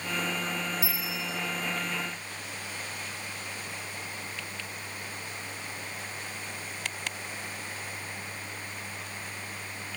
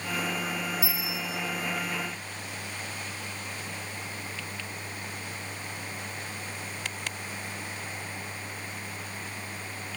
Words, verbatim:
(no speech)